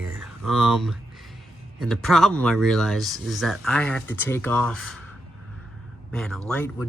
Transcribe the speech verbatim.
Um, and the problem I realize is that I have to take off, man, a light would